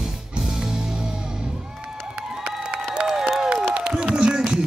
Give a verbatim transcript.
Piękne dzięki.